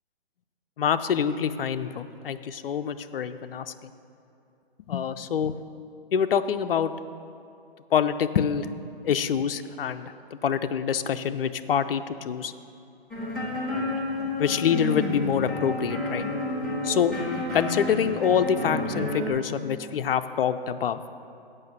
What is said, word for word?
I'm absolutely fine, bro. Thank you so much for even asking. Uh, so, we were talking about the political issues and the political discussion, which party to choose and which leader would be more appropriate, right? So, considering all the facts and figures on which we have talked above,